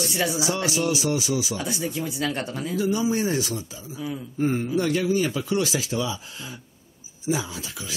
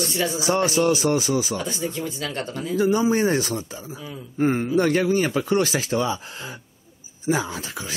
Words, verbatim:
知らずのあなたにそうそうそうそう私の気持ちなんかとかね何も言えないよそうなったらな、うんうん、だから逆にやっぱり苦労した人は、うん、なああんた苦労